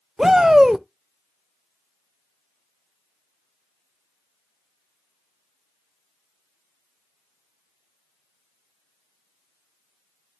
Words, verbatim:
Woo!